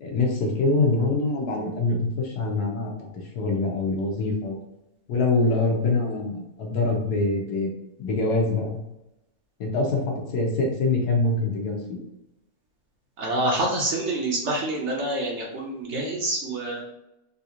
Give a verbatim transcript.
نفصل كده دماغنا بعد قبل ما تخش على المعمعة بتاعت الشغل بقى والوظيفة. ولو لو ربنا قدرك ب... ب... بجواز بقى، انت اصلا حاطط س- س- سن كام ممكن تتجوز فيه؟ انا حاطط السن اللي يسمح لي ان انا يعني اكون جاهز